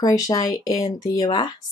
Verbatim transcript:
crochet in the U S.